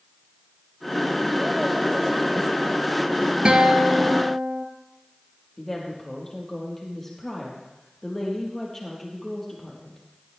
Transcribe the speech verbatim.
He then proposed on going to Miss Pryor, the lady who had charge of the girls' department.